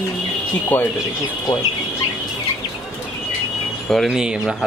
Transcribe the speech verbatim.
কি কয় এটা দেখি কয় আর নিয়ে আমরা